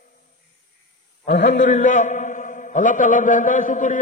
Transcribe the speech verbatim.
আলহামদুলিল্লাহ, আল্লাহ তাআলার দয়া শুকরিয়া।